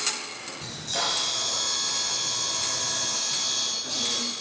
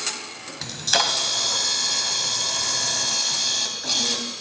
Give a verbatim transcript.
(no speech)